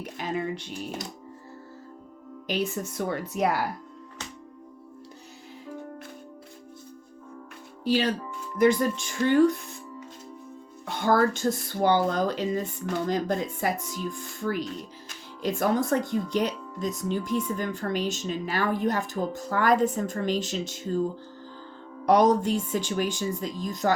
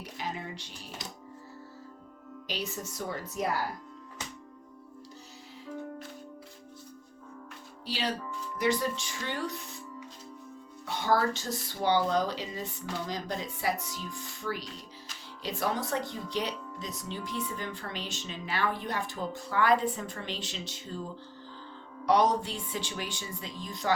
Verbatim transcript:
energy. Ace of Swords, yeah. You know, there's a truth hard to swallow in this moment, but it sets you free. It's almost like you get this new piece of information and now you have to apply this information to all of these situations that you thought